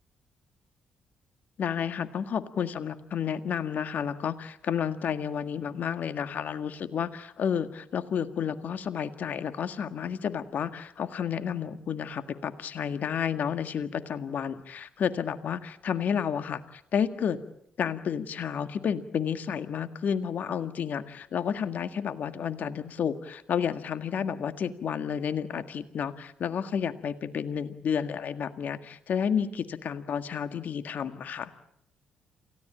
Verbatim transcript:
ได้ค่ะต้องขอบคุณสำหรับคำแนะนำนะคะแล้วก็กำลังใจในวันนี้มากๆเลยนะคะเรารู้สึกว่าเออเราคุยกับคุณแล้วก็สบายใจแล้วก็สามารถที่จะแบบว่าเอาคำแนะนำของคุณน่ะค่ะไปปรับใช้ได้เนาะในชีวิตประจำวันเพื่อจะแบบว่าทำให้เราอะค่ะได้เกิดการตื่นเช้าที่เป็นเป็นนิสัยมากขึ้นเพราะว่าเอาจริงๆอะเราก็ทำได้แค่แบบว่าวันจันทร์ถึงศุกร์เราอยากจะทำให้ได้แบบว่าเจ็ดวันเลยในหนึ่งอาทิตย์เนาะแล้วก็ขยับไปไปเป็นหนึ่งเดือนหรืออะไรแบบเนี้ยจะได้มีกิจกรรมตอนเช้าดีๆทำอะค่ะ